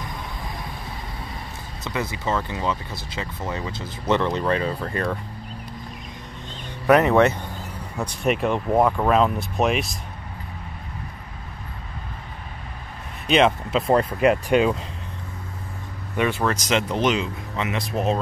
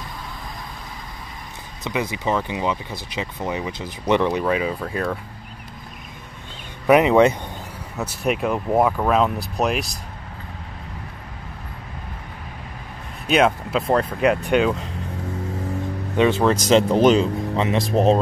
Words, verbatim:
It's a busy parking lot because of Chick-fil-A, which is literally right over here. But anyway, let's take a walk around this place. Yeah, before I forget too, there's where it said the lube on this wall